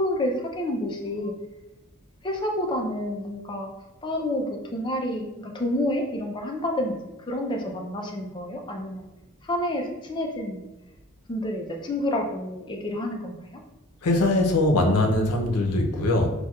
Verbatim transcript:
친구를 사귀는 곳이 회사보다는 뭔가 따로 뭐 동아리, 그러니까 동호회 이런 걸 한다든지 그런 데서 만나시는 거예요? 아니면 사내에서 친해진 분들이 이제 친구라고 얘기를 하는 건가요? 회사에서 만나는 사람들도 있고요.